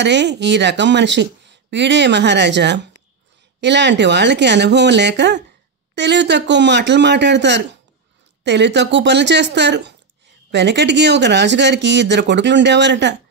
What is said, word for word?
అరే ఈ రకం మనిషి వీడే మహారాజా. ఇలాంటి వాళ్ళకి అనుభవం లేక తెలివి తక్కువ మాటలు మాట్లాడతారు, తెలివి తక్కువ పనులు చేస్తారు. వెనకటికి ఒక రాజుగారికి ఇద్దరు కొడుకులు ఉండేవారట.